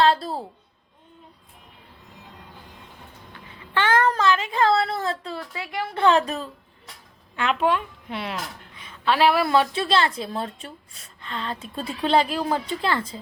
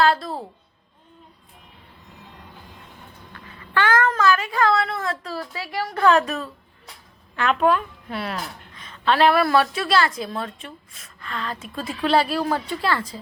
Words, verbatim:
દાદુ આ મારે ખાવાનું હતું તે કેમ ખાધું આપો હમ અને હવે મરચું ક્યાં છે મરચું હા તીખું તીખું લાગે એવું મરચું ક્યાં છે